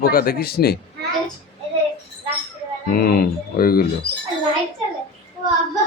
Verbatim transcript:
পোকা দেখিস নি? হুম, ওইগুলো।